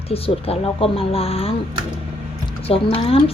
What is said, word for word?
ที่สุดค่ะเราก็มาล้างสองน้ำ